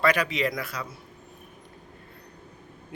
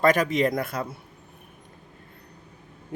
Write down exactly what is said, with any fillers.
ป้ายทะเบียนนะครับ